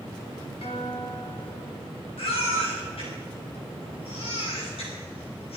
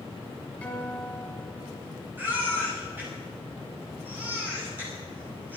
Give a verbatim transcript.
(no speech)